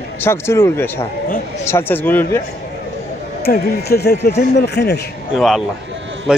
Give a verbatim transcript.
شاكتلول بيش ها شحال تتقولوا البيع؟ كنقول ثلاثة وثلاثين من القناش. ايوا الله